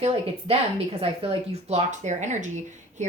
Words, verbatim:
feel like it's them because I feel like you've blocked their energy here